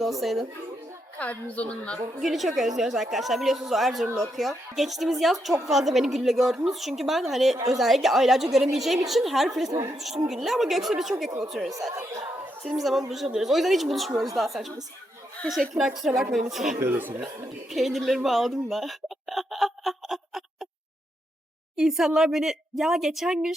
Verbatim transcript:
olsaydı. Kalbimiz onunla. Gül'ü çok özlüyoruz arkadaşlar. Biliyorsunuz o Erzurum'da okuyor. Geçtiğimiz yaz çok fazla beni Gül'le gördünüz. Çünkü ben hani özellikle aylarca göremeyeceğim için her fırsatımda buluştum Gül'le. Ama Göksu'yla çok yakın oturuyoruz zaten. İstediğimiz zaman buluşabiliyoruz. O yüzden hiç buluşmuyoruz daha saçması. Teşekkürler, kusura bakmayın lütfen. Peynirlerimi aldım da. İnsanlar beni ya geçen gün